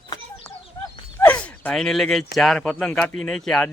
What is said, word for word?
Finally ગઈ ચાર પતંગ કાપી નાખી.